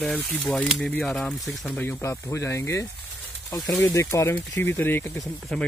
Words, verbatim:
अप्रैल की बुआई में भी आराम से किसान भाइयों प्राप्त हो जाएंगे। और किसान भाई देख पा रहे हैं किसी भी तरह का किसान